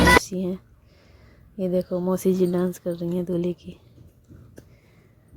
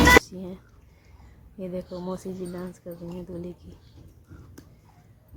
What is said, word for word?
मौसी हैं। ये देखो मौसी जी डांस कर रही हैं दूल्हे की।